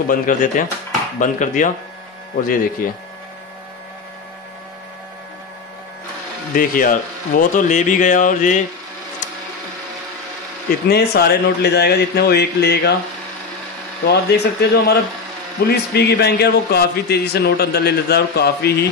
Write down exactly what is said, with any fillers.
बंद कर देते हैं। बंद कर दिया और ये देखिए देखिए यार वो तो ले भी गया और ये इतने सारे नोट ले जाएगा जितने वो एक लेगा। तो आप देख सकते हो जो हमारा पुलिस पिगी बैंक है वो काफ़ी तेज़ी से नोट अंदर ले लेता है और काफ़ी ही